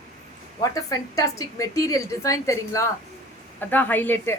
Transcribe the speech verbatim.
What a fantastic material design தெரியுங்களா, அதான் highlight.